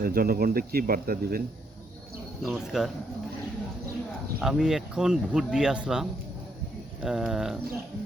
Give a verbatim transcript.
জনগণকে কি বার্তা দিবেন? নমস্কার, আমি এখন ভোট দিয়ে আসলাম।